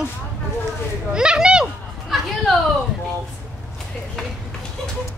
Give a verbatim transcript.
Nah, Neng. Ah, ya lo.